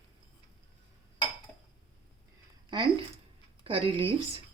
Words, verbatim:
and curry leaves.